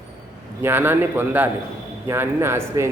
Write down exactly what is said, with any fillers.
జ్ఞానాన్ని పొందాలి. జ్ఞానాన్ని ఆశ్రయించాలి.